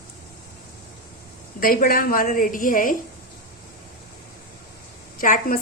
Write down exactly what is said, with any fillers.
दही बड़ा हमारा रेडी है। चाट मसाला